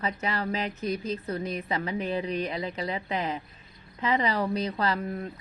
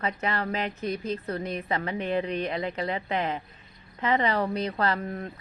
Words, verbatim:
พระเจ้าแม่ชีภิกษุณีสามเณรีอะไรก็แล้วแต่ถ้าเรามีความ